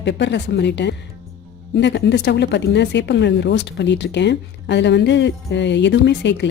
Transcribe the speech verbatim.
Pepper ரசம் பண்ணிட்டேன். இந்த இந்த ஸ்டவ்வில் பார்த்திங்கன்னா சேப்பங்கிழங்கு ரோஸ்ட் பண்ணிகிட்ருக்கேன். அதில் வந்து எதுவுமே சேர்க்கல,